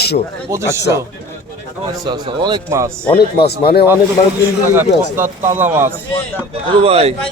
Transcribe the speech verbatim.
পঁচিশশো। আচ্ছা আচ্ছা, অনেক মাছ, অনেক মাছ মানে অনেক মাছ, তাজা মাছ। ভাই